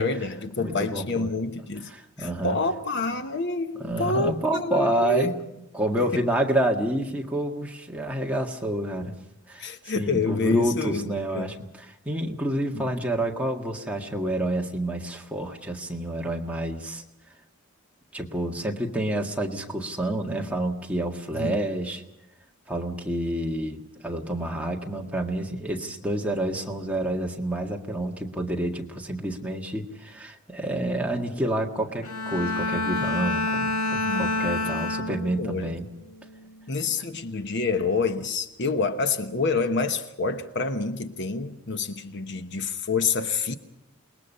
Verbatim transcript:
É verdade, o Muito papai tinha bom. muito disso. Aham. Papai, Aham, papai. papai. Comeu vinagre ali e ficou, puxa, arregaçou, cara. Sim, É o bem isso Brutus, mesmo, né, eu cara. acho. E, inclusive, falando de herói, qual você acha o herói, assim, mais forte, assim, o herói mais... Tipo, sempre tem essa discussão, né, falam que é o Flash, falam que é o doutor Manhattan. Pra mim, assim, esses dois heróis são os heróis, assim, mais apelão que poderia, tipo, simplesmente é, aniquilar qualquer coisa, qualquer vilão, com- qualquer tal. Superman Olha, também. nesse sentido de heróis, eu, a- assim, o herói mais forte para mim que tem, no sentido de, de força física,